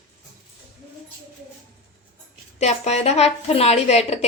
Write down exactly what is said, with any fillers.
ਤੇ ਆਪਾਂ ਇਹਦਾ ਹੱਥ ਨਾਲ ਹੀ ਬੈਟਰ